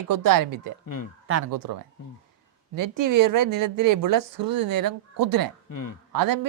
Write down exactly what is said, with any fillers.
கொத்த ஆரம்பித்தேன். நான் கொத்துருவேன். நெற்றி வேர்வை நிலத்திலே விழ சிறிது நேரம் கொத்தினேன். அதன்